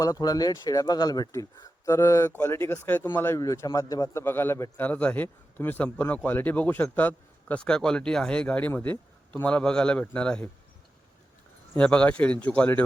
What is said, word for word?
मला थोडा लेट शेळ्या बघायला भेटतील. तर क्वालिटी कसं काय तुम्हाला व्हिडिओच्या माध्यमातून बघायला भेटणारच आहे. तुम्ही संपूर्ण क्वालिटी बघू शकतात, कसं काय क्वालिटी आहे गाडीमध्ये तुम्हाला बघायला भेटणार आहे. या बघा शेळींची क्वालिटी